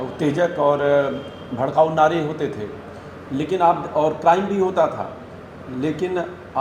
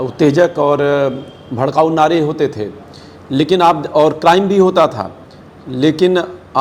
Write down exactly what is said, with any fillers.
उत्तेजक और भड़काऊ नारे होते थे, लेकिन आप और क्राइम भी होता था, लेकिन